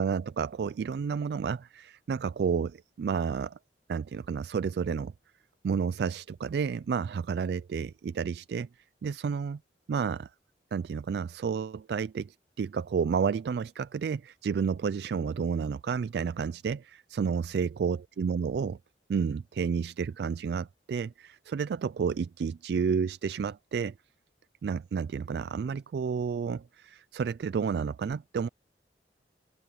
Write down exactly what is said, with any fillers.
なとか、こういろんなものが、なんかこう、まあ、なんていうのかな、それぞれの物差しとかで、まあ、測られていたりして、で、その、まあ、なんていうのかな、相対的っていうか、こう周りとの比較で、自分のポジションはどうなのかみたいな感じで、その成功っていうものを、うん、手にしてる感じがあって、それだとこう一喜一憂してしまって、なんなんていうのかな、あんまりこう、それってどうなのかなって思